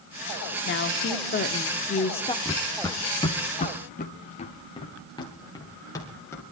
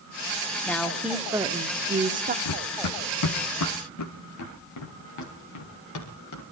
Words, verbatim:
Now hit button. Restart.